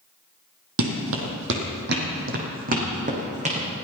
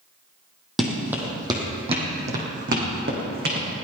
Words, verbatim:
(no speech)